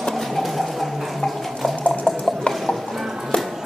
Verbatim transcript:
(no speech)